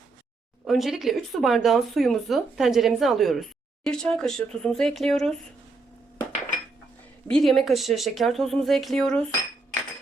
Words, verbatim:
Öncelikle üç su bardağı suyumuzu tenceremize alıyoruz. bir çay kaşığı tuzumuzu ekliyoruz. bir yemek kaşığı şeker tozumuzu ekliyoruz.